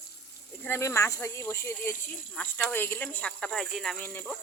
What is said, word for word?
এখানে আমি মাছ ভাজি বসিয়ে দিয়েছি। মাছটা হয়ে গেলে আমি শাকটা ভাজিয়ে নামিয়ে নেব।